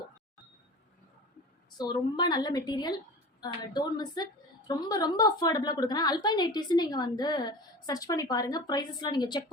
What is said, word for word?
So ரொம்ப நல்ல material, don't miss it. ரொம்ப ரொம்ப அஃபோர்டபுளாக கொடுக்குறேன். அல்பைன் நைட்டிஸ் நீங்கள் வந்து சர்ச் பண்ணி பாருங்கள், ப்ரைஸஸ்லாம் நீங்கள் செக்